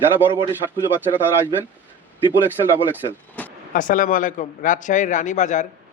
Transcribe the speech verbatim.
যারা বড় বড় শার্ট খুঁজে পাচ্ছে না তারা আসবেন, ট্রিপল এক্সেল ডাবল এক্সেল। আসসালামু আলাইকুম। রাজশাহীর রানীবাজার